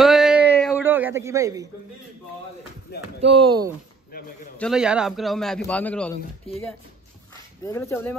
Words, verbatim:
ओए आउट हो गया तकी भाई भी। तो चलो यार आप कराओ, मैं अभी बाद में करवा दूंगा, ठीक है। देख लो चवले